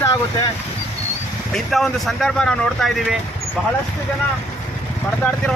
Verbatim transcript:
ಆಗುತ್ತೆ. ಇಂಥ ಒಂದು ಸಂದರ್ಭ ನಾವು ನೋಡ್ತಾ ಇದ್ದೀವಿ. ಬಹಳಷ್ಟು ಜನ ಪರದಾಡ್ತಿರೋ